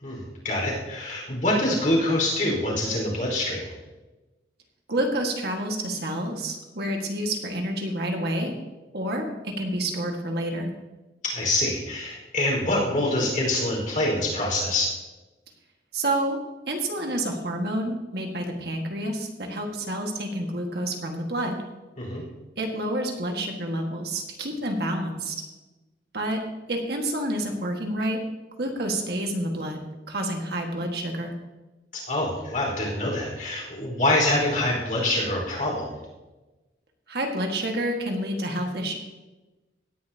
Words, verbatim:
Hmm, got it. What does glucose do once it's in the bloodstream? Glucose travels to cells where it's used for energy right away, or it can be stored for later. I see. And what role does insulin play in this process? So, insulin is a hormone made by the pancreas that helps cells take in glucose from the blood. Hmm. It lowers blood sugar levels to keep them balanced. But if insulin isn't working right, glucose stays in the blood, causing high blood sugar. Oh, wow, didn't know that. Why is having high blood sugar a problem? High blood sugar can lead to health issues